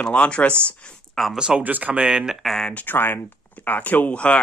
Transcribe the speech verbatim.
and Elantris. Um, the soldiers come in and try and uh, kill her